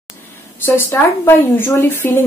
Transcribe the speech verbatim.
So I start by usually feeling